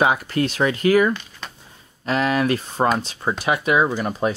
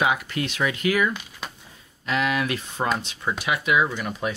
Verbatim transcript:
back piece right here, and the front protector. We're going to place